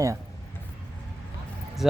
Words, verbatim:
અહીંયા